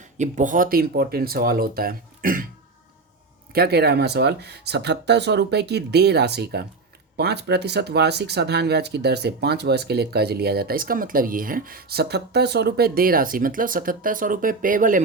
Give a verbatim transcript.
ये बहुत ही इंपॉर्टेंट सवाल होता है। क्या कह रहा है हमारा सवाल, सतहत्तर सौ रुपये की देय राशि का पाँच प्रतिशत वार्षिक साधारण ब्याज की दर से पाँच वर्ष के लिए कर्ज लिया जाता है। इसका मतलब ये है सतहत्तर सौ रुपये देय राशि मतलब सतहत्तर सौ रुपये पेबल